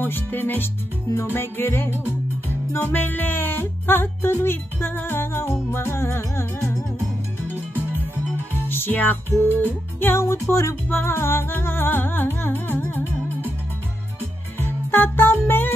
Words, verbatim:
moștenești nume greu, numele tatălui tău, mă. Și acum i-aud vorba, tata meu.